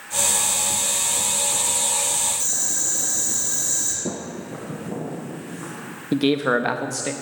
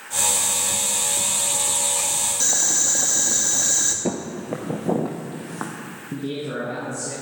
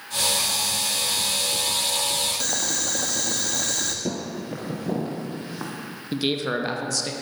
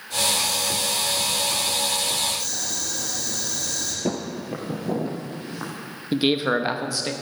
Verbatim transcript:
He gave her a baffled stare.